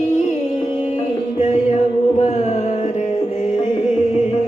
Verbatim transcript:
ದಯವು ಬಾರದೆ